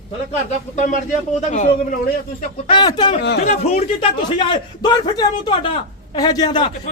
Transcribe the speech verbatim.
ਸਾਡਾ ਘਰ ਦਾ ਕੁੱਤਾ ਮਰ ਜਾਏ ਆਪਾਂ ਉਹਦਾ ਵੀ ਸ਼ੌਕ ਮਨਾਉਣੇ ਆ। ਤੁਸੀਂ ਤਾਂ ਕੁੱਤਾ ਜਦੋਂ ਫੋਨ ਕੀਤਾ ਤੁਸੀਂ ਆਏ ਦੋਰ ਫਿੱਟਿਆ ਮੂੰਹ ਤੁਹਾਡਾ ਇਹ ਜਿਹਾ ਦਾ।